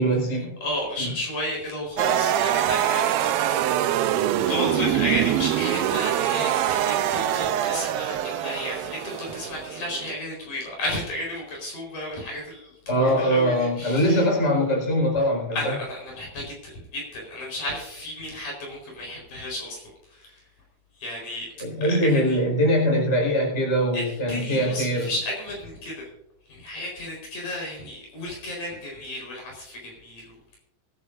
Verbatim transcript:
المزيكا. آه ش إمم. شوية كده وخلاص خلاص بقى في الأغاني مش اللي هي يعني أنت بتقعد تسمع كتير عشان هي أغاني طويلة، عارف أنت أغاني أم كلثوم بقى والحاجات آه، الطويلة أوي دي. آه، أنا لسه باسمع أم كلثوم طبعًا أنت أنا فاهم؟ أنا أنا باحبها جدًا، جدًا، أنا مش عارف في مين حد ممكن ما يحبهاش أصلًا، يعني تحس إن ال أغاني الدنيا كانت رقيقة كده وكان الدنيا فيها بُص ما خير. فيش أجمل من كده، يعني الحياة كانت كده يعني والكلام جميل والعزف جميل و